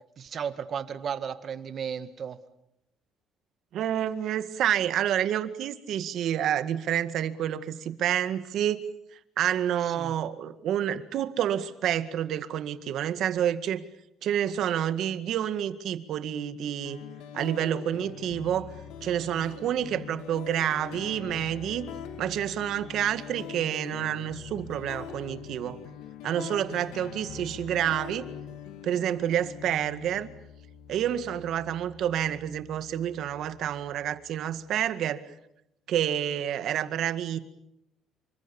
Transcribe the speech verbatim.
diciamo per quanto riguarda l'apprendimento? Eh, sai, allora gli autistici, a differenza di quello che si pensi, Sì, hanno un- tutto lo spettro del cognitivo, nel senso che ce, ce ne sono di, di ogni tipo di, di- a livello cognitivo, ce ne sono alcuni che proprio gravi, medi, ma ce ne sono anche altri che non hanno nessun problema cognitivo, hanno solo tratti autistici gravi, per esempio gli Asperger. E io mi sono trovata molto bene, per esempio, ho seguito una volta un ragazzino Asperger che era bravissimo,